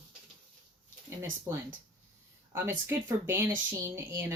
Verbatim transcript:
in this blend. Um, it's good for banishing and